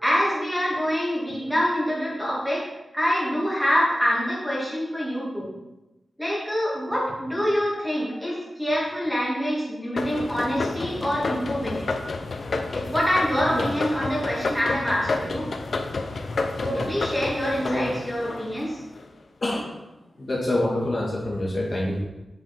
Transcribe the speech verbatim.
As we are going deep down into the topic, I do have another question for you too. Like, uh, what do you think is careful language limiting honesty or improving it? What are your opinions on the question I have asked for you? So please share your insights, your opinions. That's a wonderful answer from your side. Thank you.